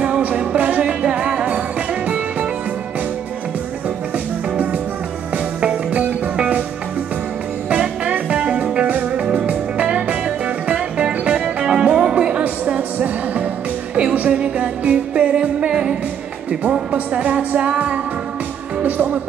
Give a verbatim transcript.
Уже прожигаю. А мог бы остаться, и уже никаких перемен. Ты мог постараться, но что мы